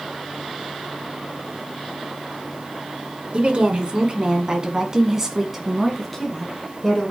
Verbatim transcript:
He began his new command by directing his fleet to the north of Cuba, there to